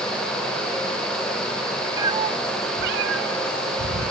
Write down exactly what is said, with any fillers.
(no speech)